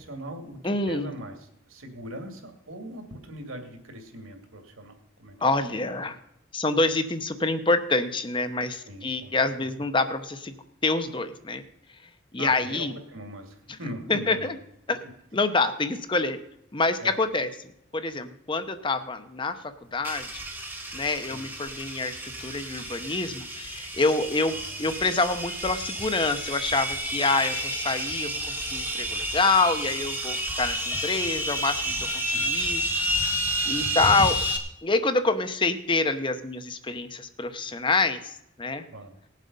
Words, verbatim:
profissional, o que pesa Hum. mais? Segurança ou oportunidade de crescimento profissional? Como é que você vê? Olha, são dois itens super importantes, né, mas Sim, com que às vezes certeza. não dá para você se ter os dois, né. E Não, seria aí ótimo, mas não não daria. não dá, tem que escolher. Mas o que É. acontece? Por exemplo, quando eu estava na faculdade, né, eu me formei em arquitetura e urbanismo, eu eu eu prezava muito pela segurança, eu achava que: "Ah, eu vou sair, eu vou conseguir um emprego legal, e aí eu vou ficar nessa empresa, o máximo que eu conseguir, e tal". E aí quando eu comecei a ter ali as minhas experiências profissionais, né, Claro.